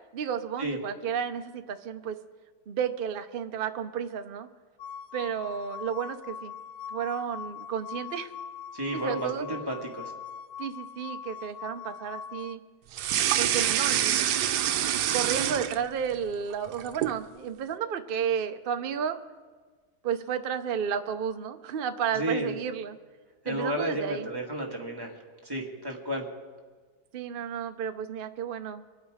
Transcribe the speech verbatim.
Digo, supongo que Sí. cualquiera en esa situación, pues, ve que la gente va con prisas, ¿no? Pero lo bueno es que sí, fueron conscientes Sí, y sobre fueron todo bastante empáticos. sí, sí, sí, que te dejaron pasar así, porque no, corriendo detrás del au o sea, bueno, empezando porque tu amigo, pues, fue tras el autobús, ¿no? Para Sí, perseguirlo. en lugar Empezando de desde decirme: "Te ahí. déjala terminar". Sí, tal cual. Sí, no, no, pero, pues, mira, qué bueno.